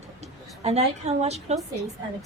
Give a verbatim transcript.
And I can watch clothes and